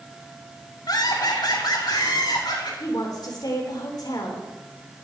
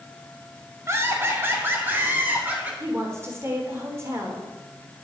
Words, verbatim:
He wants to stay at the hotel.